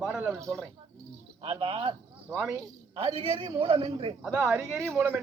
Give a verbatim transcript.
பாடல் அப்படி சொல்றேன். சுவாமி அரிகரி மூலம் என்று, அதான் அரிகரி மூலம்